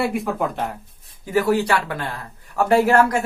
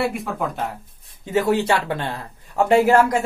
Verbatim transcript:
किस पर पड़ता है कि देखो ये चार्ट बनाया है। अब डायग्राम कैसे